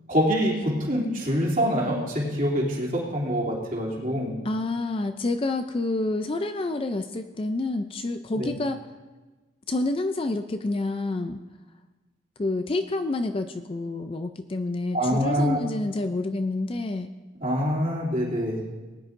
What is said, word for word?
거기 보통 줄 서나요? 제 기억에 줄 섰던 것 같아 가지고. 아 제가 그 설해마을에 갔을 때는 줄 네. 거기가 저는 항상 이렇게 그냥 그 테이크아웃만 해 가지고 먹었기 때문에 줄을 아. 섰는지는 잘 모르겠는데 아 네네.